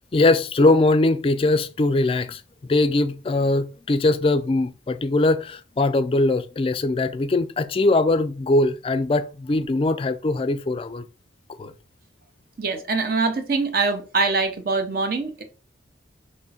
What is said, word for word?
Yes, slow morning teachers to relax. They give uh, teachers the mm, particular part of the lo- lesson that we can achieve our goal, and but we do not have to hurry for our goal. Yes, and another thing I I like about morning